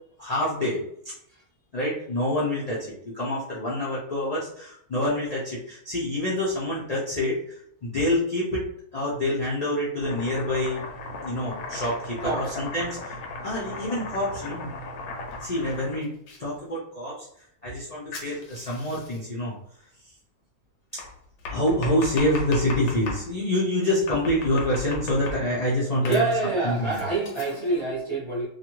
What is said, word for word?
half day, right? No one will touch it. You come after one hour, two hours, no one will touch it. See, even though someone touches it, they'll keep it or they'll hand over it to the nearby, you know, shopkeeper, or sometimes ah, even cops, you know. See, when we talk about cops, I just want to share some more things, you know. How how safe the city feels. You you, you just complete your version so that I, I just want to. Yeah, yeah, yeah. I, I actually I stayed only